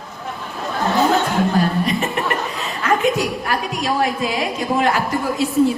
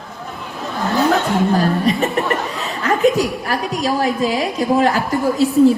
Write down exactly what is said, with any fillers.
아, 정말. 아크틱, 아크틱 영화 이제 개봉을 앞두고 있습니다.